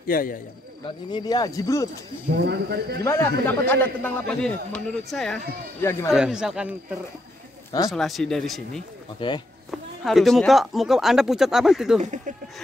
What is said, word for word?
Iya, iya, iya. Dan ini dia Jibrut. Gimana pendapat Anda tentang lapas ini? Menurut saya, ya gimana? Kalau misalkan terisolasi dari sini, oke. Okay. Harusnya... Itu muka muka Anda pucat apa itu?